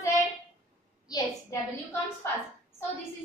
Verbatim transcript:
Z? Yes, W comes first. So this is